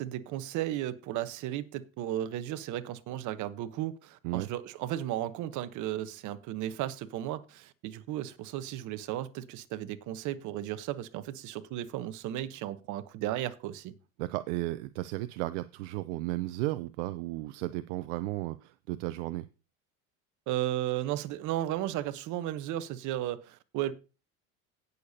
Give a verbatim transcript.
peut-être des conseils, heu, pour la série, peut-être pour, heu, réduire? C'est vrai qu'en ce moment, je la regarde beaucoup. Alors je Mouais. le je en fait, je m'en rends compte, hein, que c'est un peu néfaste pour moi et du coup, heu, c'est pour ça aussi, je voulais savoir peut-être que si tu avais des conseils pour réduire ça parce qu'en fait, c'est surtout des fois mon sommeil qui en prend un coup derrière quoi aussi. D'accord et ta série, tu la regardes toujours aux mêmes heures ou pas? Ou ça dépend vraiment, heu, de ta journée? Heu, non, ça dé non, vraiment, je la regarde souvent aux mêmes heures, c'est-à-dire, heu, ouais